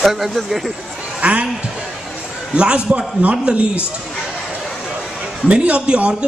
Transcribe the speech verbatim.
I'm, I'm just getting. And last but not the least, many of the organs